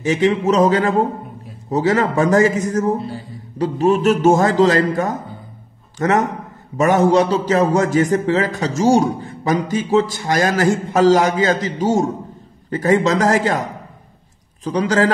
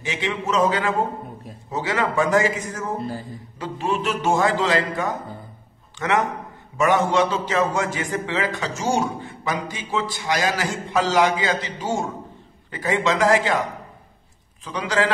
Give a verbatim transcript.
एक में पूरा हो गया ना वो, हो गया ना, बंधा है क्या किसी से वो? नहीं। तो दो जो दोहा है दो लाइन का, है ना, बड़ा हुआ तो क्या हुआ, जैसे पेड़ खजूर, पंथी को छाया नहीं फल लागे अति दूर। ये कहीं बंधा है क्या? स्वतंत्र है ना।